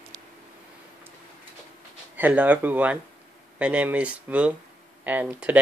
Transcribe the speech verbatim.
Hello everyone, my name is Vương and today